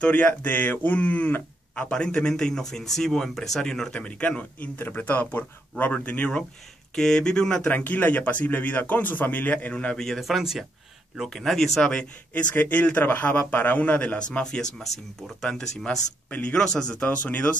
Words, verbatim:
historia de un aparentemente inofensivo empresario norteamericano, interpretado por Robert De Niro, que vive una tranquila y apacible vida con su familia en una villa de Francia. Lo que nadie sabe es que él trabajaba para una de las mafias más importantes y más peligrosas de Estados Unidos,